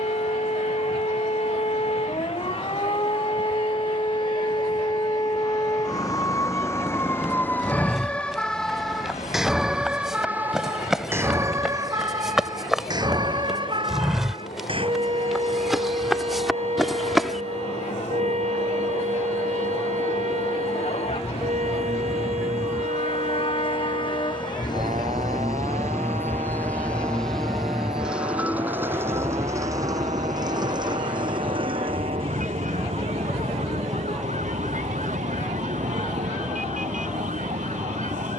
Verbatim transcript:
(no speech)